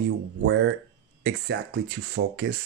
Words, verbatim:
you where exactly to focus